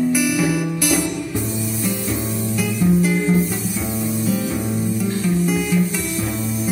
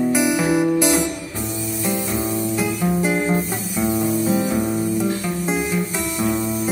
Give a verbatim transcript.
(no speech)